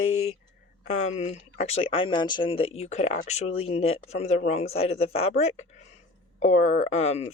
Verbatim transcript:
They, um, actually I mentioned that you could actually knit from the wrong side of the fabric, or um,